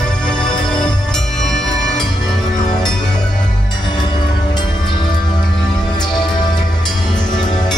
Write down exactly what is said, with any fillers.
(no speech)